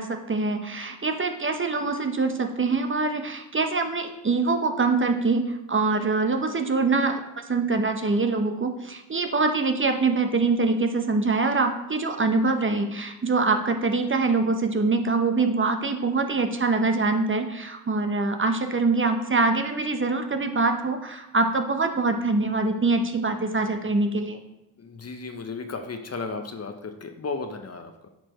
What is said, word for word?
सकते हैं या फिर कैसे लोगों से जुड़ सकते हैं और कैसे अपने ईगो को कम करके और लोगों से जुड़ना पसंद करना चाहिए लोगों को। ये बहुत ही देखिए आपने बेहतरीन तरीके से समझाया और आपके जो अनुभव रहे, जो आपका तरीका है लोगों से जुड़ने का वो भी वाक़ई बहुत ही अच्छा लगा जानकर और आशा करूँगी आपसे आगे भी मेरी ज़रूर कभी बात हो। आपका बहुत-बहुत धन्यवाद इतनी अच्छी बातें साझा करने के लिए। जी, जी, मुझे भी काफ़ी अच्छा लगा आपसे बात करके। बहुत-बहुत धन्यवाद आपका।